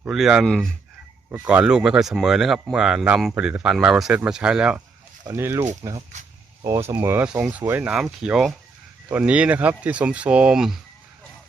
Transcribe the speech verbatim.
ทุเรียนเมื่อก่อนลูกไม่ค่อยเสมอนะครับเมื่อนำผลิตภัณฑ์ไมโครเซตมาใช้แล้วตอนนี้ลูกนะครับโตเสมอทรงสวยหนามเขียวตัวนี้นะครับที่สมโสม